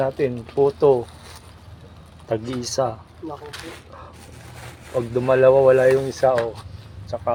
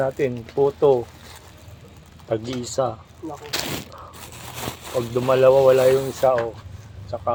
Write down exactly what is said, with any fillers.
natin, photo. Tag-iisa. Pag dumalawa, wala yung isa, oh. Saka